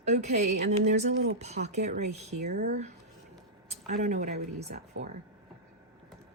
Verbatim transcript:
Okay, and then there's a little pocket right here. I don't know what I would use that for.